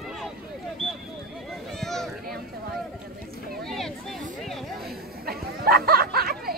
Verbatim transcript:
Down to like at least four.